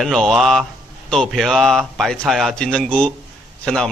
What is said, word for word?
莲藕啊、豆皮啊、白菜啊、金针菇，现在我们。